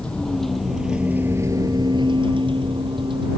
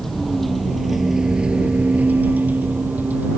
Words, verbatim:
(no speech)